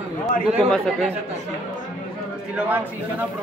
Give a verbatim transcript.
Buko masakit.